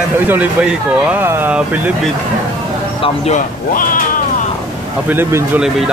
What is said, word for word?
Thử Jollibee của Philippines. Tầm chưa? Wow. Ở Philippines Jollibee